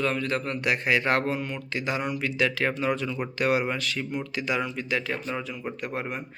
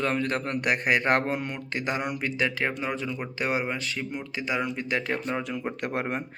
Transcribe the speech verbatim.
আমি যদি আপনার দেখাই, রাবণ মূর্তি ধারণ বিদ্যাটি আপনারা অর্জন করতে পারবেন, শিব মূর্তি ধারণ বিদ্যাটি আপনারা অর্জন করতে পারবেন।